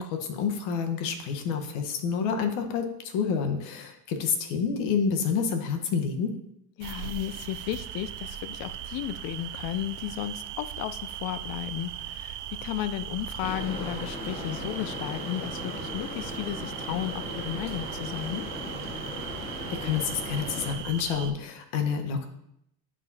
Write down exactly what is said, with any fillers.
kurzen Umfragen, Gesprächen auf Festen oder einfach beim Zuhören. Gibt es Themen, die Ihnen besonders am Herzen liegen? Ja, mir ist hier wichtig, dass wirklich auch die mitreden können, die sonst oft außen vor bleiben. Wie kann man denn Umfragen oder Gespräche so gestalten, dass wirklich möglichst viele sich trauen, auch ihre Meinung zu sagen? Wir können uns das gerne zusammen anschauen. Eine